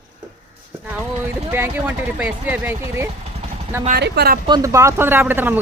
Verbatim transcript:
ನಾವು ಇದಕ್ಕೆ ಬ್ಯಾಂಕಿಗೆ ಹೊಂಟಿವಿ ರೀ, ಎಸ್ ಬಿ ಐ ಬ್ಯಾಂಕಿಗೆ ರೀ. ನಮ್ಮ ಮಾರಿಪರ ಅಪ್ಪ ಒಂದು ಭಾಳ ತೊಂದರೆ ಆಗ್ಬಿಡ್ತಾರೆ ನಮ್ಗೆ.